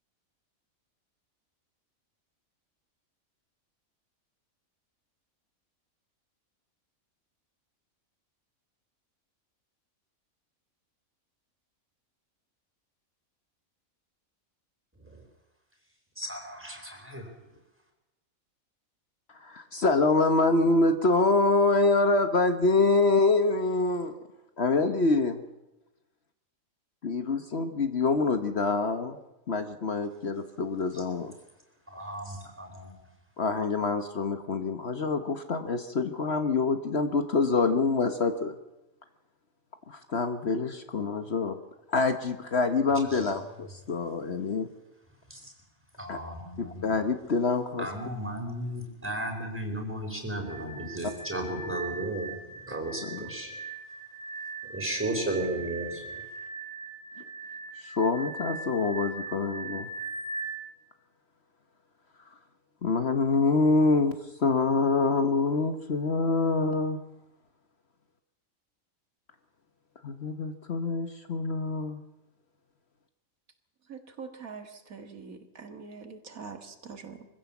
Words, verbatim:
سلام من به تو یار قدیمی. امیرعلی دیروز این ویدیومون رو دیدم، مجید مایک گرفته بود ازمون، آهنگ منصور رو میخوندیم. حاج آقا گفتم استوری کنم، یهو دیدم دو تا ظالم وسطه، گفتم ولش کن حاج آقا. عجیب غریبم دلم خواست، یعنی عجیب غریب دلم خواست. من ده دقیقه اینا مایک ندارم، بذارید جواب نداره حواسم باشه. شو چرا نمیاد؟ شو میترسه با ما بازی کنه دیگه. من نیستم نیستم داده به تو نشونا. تو ترس داری، امیرعلی ترس داره.